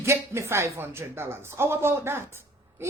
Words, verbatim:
get me five hundred dollars. How about that?